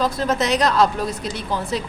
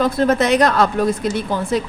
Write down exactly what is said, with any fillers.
box में बताइएगा आप लोग इसके लिए कौन से